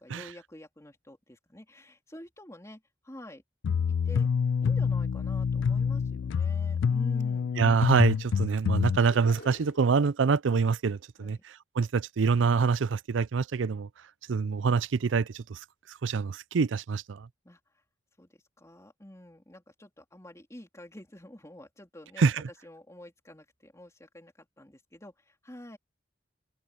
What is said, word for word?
か要約役の人ですかね。そういう人もね、はい、いていいんじゃないかなと思いますよね。うん。いやー、はい、ちょっとね、まあ、なかなか難しいところもあるのかなって思いますけど、ちょっとね、本日はちょっといろんな話をさせていただきましたけども、ちょっともうお話聞いていただいて、ちょっとす少しあの、すっきりいたしました。あ、そうですか。うん、なんかちょっとあまりいい解決方法はちょっとね、私も思いつかなくて申し訳なかったんですけど、はい。